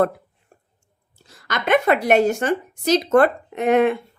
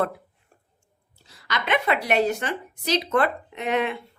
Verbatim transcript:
After fertilization, seed coat uh,